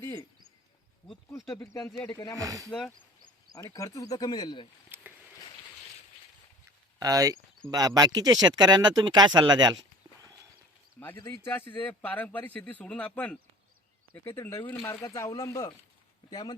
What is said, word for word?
उत्कृष्ट पीक त्यांचं या ठिकाणी आम्हाला दिसलं आणि खर्च सुद्धा कमी झालेला आहे. बाकीच्या शेतकऱ्यांना तुम्ही काय सल्ला द्याल? माझी तर इच्छा अशी आहे, पारंपरिक शेती सोडून आपण काहीतरी नवीन मार्गाचा अवलंब त्यामध्ये